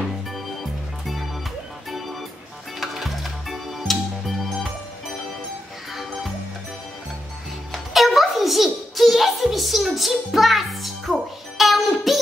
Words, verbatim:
Eu vou fingir que esse bichinho de plástico